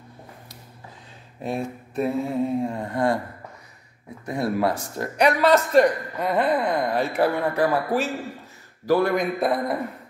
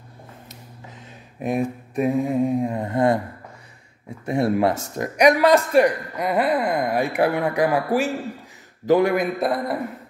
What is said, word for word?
Este, ajá. Este es el Master. ¡El Master! Ajá. Ahí cabe una cama queen, doble ventana.